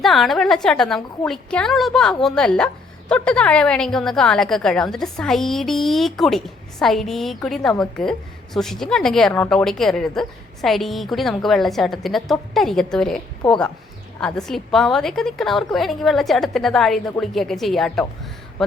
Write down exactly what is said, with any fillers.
ഇതാണ് വെള്ളച്ചാട്ടം. നമുക്ക് കുളിക്കാനുള്ള ഭാഗമൊന്നുമല്ല, തൊട്ട് താഴെ വേണമെങ്കിൽ ഒന്ന് കാലൊക്കെ കഴുകാം. എന്നിട്ട് സൈഡിൽ കൂടി സൈഡിൽ കൂടി നമുക്ക് സൂക്ഷിച്ചും കണ്ടും കയറണം കേട്ടോ, ഓടി കയറരുത്. സൈഡിൽ കൂടി നമുക്ക് വെള്ളച്ചാട്ടത്തിൻ്റെ തൊട്ടരികത്ത് വരെ പോകാം. അത് സ്ലിപ്പാവാതെയൊക്കെ നിൽക്കണവർക്ക് വേണമെങ്കിൽ വെള്ളച്ചാട്ടത്തിൻ്റെ താഴെ നിന്ന് കുളിക്കുകയൊക്കെ ചെയ്യാം കേട്ടോ.